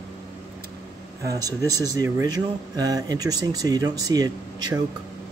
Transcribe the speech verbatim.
Uh, so this is the original. Uh, interesting, so you don't see a choke